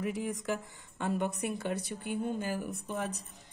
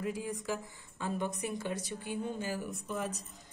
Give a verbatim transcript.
Already उसका unboxing कर चुकी हूँ। मैं उसको आज